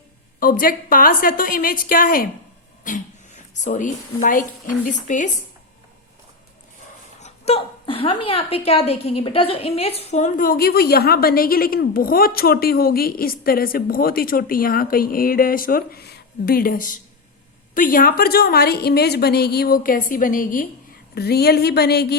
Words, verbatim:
Object पास है तो image क्या है, sorry like in this space. तो हम यहाँ पे क्या देखेंगे बेटा, जो इमेज फॉर्म्ड होगी वो यहां बनेगी लेकिन बहुत छोटी होगी, इस तरह से बहुत ही छोटी, यहां कहीं ए डैश और बी डैश। तो यहां पर जो हमारी इमेज बनेगी वो कैसी बनेगी, रियल ही बनेगी।